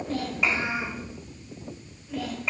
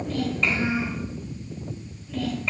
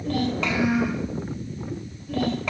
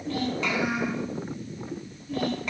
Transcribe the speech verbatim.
Meta. Meta.